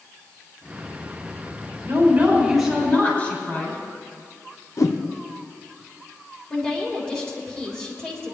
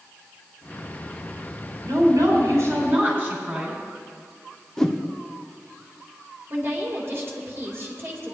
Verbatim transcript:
"No, no, you shall not!" she cried. When Diana dished the peas she tasted